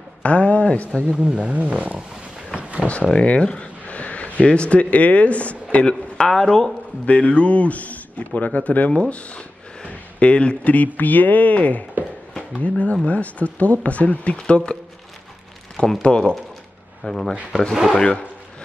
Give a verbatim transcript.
Ah, está allá de un lado. Vamos a ver. Este es el aro de luz. Y por acá tenemos el tripié. Miren nada más, está todo para hacer el TikTok con todo. Ay, mamá, gracias por tu ayuda.